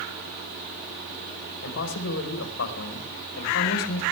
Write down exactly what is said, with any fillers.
The possibility of buckling and harmlessness